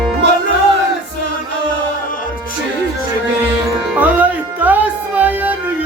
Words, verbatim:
Мене це навчить.